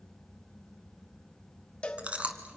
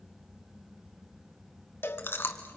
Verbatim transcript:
(no speech)